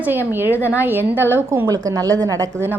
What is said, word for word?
ஜெயம் எழுதுனா எந்த அளவுக்கு உங்களுக்கு நல்லது நடக்குதுன்னு